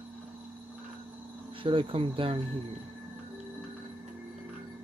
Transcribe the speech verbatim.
Should I come down here?